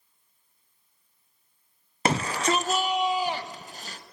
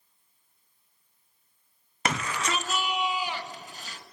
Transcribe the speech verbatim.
Two more!